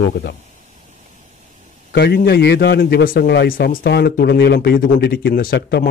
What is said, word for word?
സ്വാഗതം. കഴിഞ്ഞ ഏതാനും ദിവസങ്ങളായി സംസ്ഥാനത്തുടനീളം പെയ്തുകൊണ്ടിരിക്കുന്ന ശക്തമായ